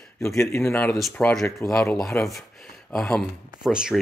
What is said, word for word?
you'll get in and out of this project without a lot of um, frustration.